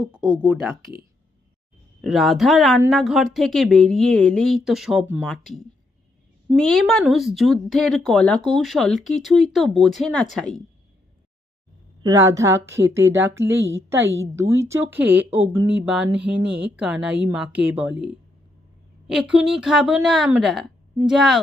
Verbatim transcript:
ওগো ডাকে। রাধা রান্নাঘর থেকে বেরিয়ে এলেই তো সব মাটি। মেয়ে মানুষ যুদ্ধের কলাকৌশল কিছুই তো বোঝে না ছাই। রাধা খেতে ডাকলেই তাই দুই চোখে অগ্নিবাণ হেনে কানাই মাকে বলে, এখুনি খাবো না আমরা, যাও